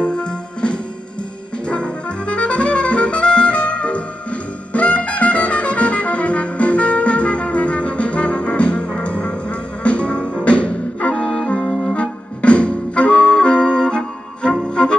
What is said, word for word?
(no speech)